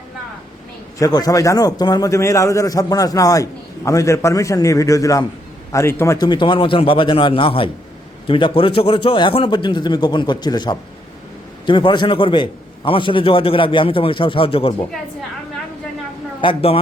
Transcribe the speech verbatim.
সে সবাই জানো তোমার মধ্যে মেয়ের আরও যেন সর্বনাশ না হয়, আমি ওদের পারমিশন নিয়ে ভিডিও দিলাম। আর এই তোমার তুমি তোমার মতন বাবা যেন আর না হয়। তুমি যা করেছো করেছো, এখনও পর্যন্ত তুমি গোপন করছিলে সব। তুমি পড়াশোনা করবে, আমার সাথে যোগাযোগ রাখবে, আমি তোমাকে সব সাহায্য করবো একদম।